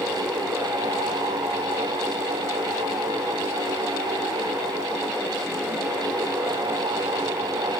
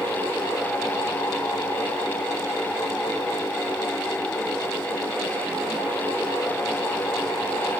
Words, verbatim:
(no speech)